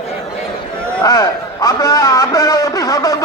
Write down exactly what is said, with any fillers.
আপনারা আপনারা অতি সতর্ক